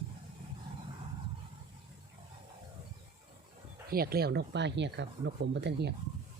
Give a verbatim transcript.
เฮียกแล้วนกปลาเฮียกครับนกผมบ่ทันเฮียก